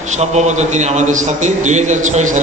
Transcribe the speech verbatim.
সম্ভবত তিনি আমাদের সাথে দুই হাজার ছয় সালে